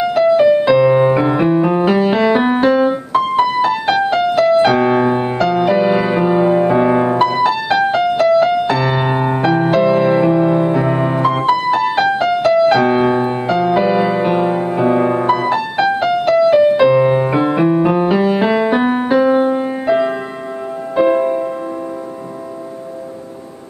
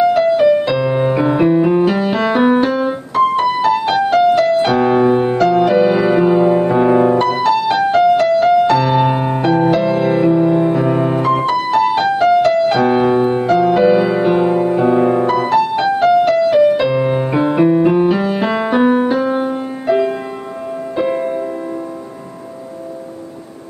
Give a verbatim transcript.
(no speech)